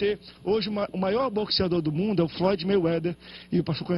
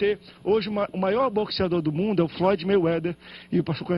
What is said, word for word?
ter hoje uma, o maior boxeador do mundo é o Floyd Mayweather, e o pastor